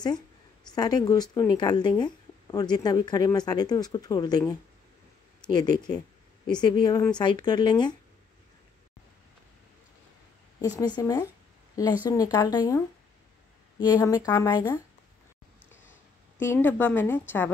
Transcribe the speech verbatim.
से सारे गोश्त को निकाल देंगे और जितना भी खड़े मसाले थे उसको छोड़ देंगे। ये देखिए, इसे भी अब हम साइड कर लेंगे। इसमें से मैं लहसुन निकाल रही हूँ, ये हमें काम आएगा। तीन डब्बा मैंने चावल